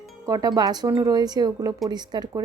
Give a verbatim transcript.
কটা বাসন রয়েছে ওগুলো পরিষ্কার করে